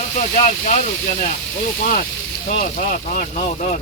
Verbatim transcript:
ચાર ચાર રૂપિયા ને બહુ પાંચ છ સાત આઠ નવ દસ